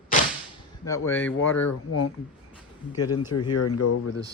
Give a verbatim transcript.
That way water won't get in through here and go over this